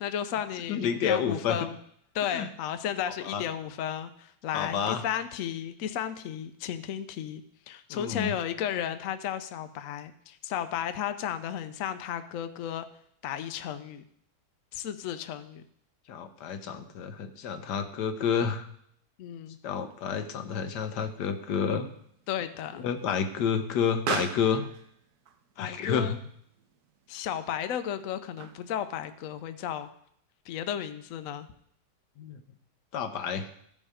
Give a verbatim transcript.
那就算你零点五分。对，好，现在是一点五分。来，第三题，第三题，请听题。从前有一个人，他叫小白，小白他长得很像他哥哥，打一成语，四字成语。小白长得很像他哥哥。嗯。小白长得很像他哥哥。对的。白哥哥，白哥，白哥。小白的哥哥可能不叫白哥，会叫别的名字呢。大白。